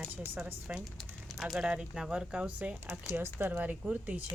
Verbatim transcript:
છે સરસ ફાઇન। આગળ આ રીતના વર્ક આવશે। આખી અસ્તરવાળી કુર્તી છે।